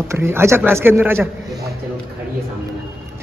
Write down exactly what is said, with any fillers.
आजा क्लास के अंदर आजा।